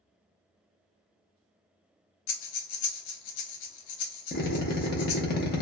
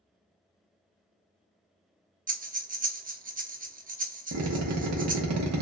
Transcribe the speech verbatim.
(no speech)